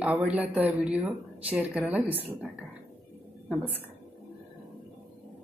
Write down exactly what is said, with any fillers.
आवडला तर video share करायला विसरू नका. नमस्कार.